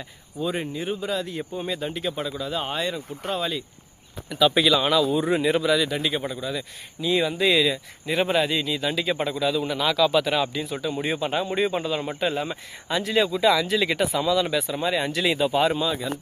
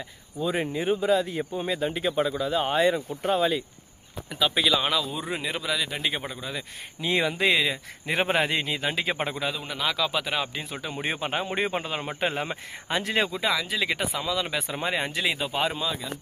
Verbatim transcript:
ஒரு நிரபராதி எப்போவுமே தண்டிக்கப்படக்கூடாது. ஆயிரம் குற்றவாளி தப்பிக்கலாம், ஆனால் ஒரு நிரபராதி தண்டிக்கப்படக்கூடாது. நீ வந்து நிரபராதி, நீ தண்டிக்கப்படக்கூடாது, உன்னை நான் காப்பாற்றுறேன் அப்படின்னு சொல்லிட்டு முடிவு பண்ணுறாங்க. முடிவு பண்ணுறதோட மட்டும் இல்லாமல் அஞ்சலியை கூப்பிட்டு அஞ்சலி கிட்ட சமாதானம் பேசுகிற மாதிரி, அஞ்சலி இதை பாருமா,